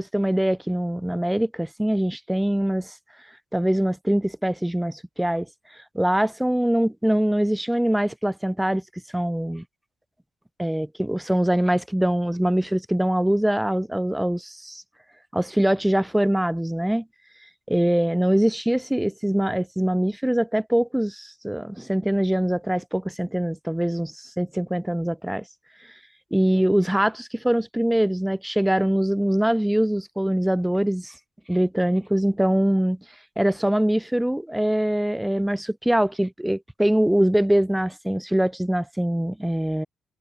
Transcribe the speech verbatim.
você ter uma ideia, aqui no, na América, assim, a gente tem umas, talvez umas trinta espécies de marsupiais. Lá são, não, não, não existiam animais placentários, que são, é, que são os animais que dão, os mamíferos que dão à luz aos, aos, aos filhotes já formados, né? É, não existia esse, esses, esses mamíferos até poucos, centenas de anos atrás, poucas centenas, talvez uns cento e cinquenta anos atrás. E os ratos que foram os primeiros, né, que chegaram nos, nos navios dos colonizadores britânicos, então era só mamífero é, é, marsupial, que tem os bebês nascem, os filhotes nascem é,